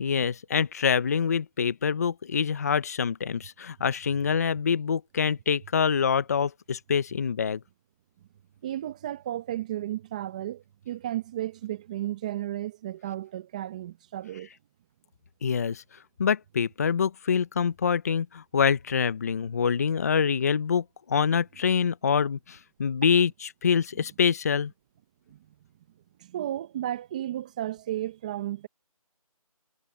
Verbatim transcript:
Yes, and traveling with paper book is hard sometimes. A single heavy book can take a lot of space in bag. Ebooks are perfect during travel. You can switch between genres without uh, carrying extra weight. Yes, but paper book feel comforting while traveling. Holding a real book on a train or beach feels special. True, but ebooks are safe from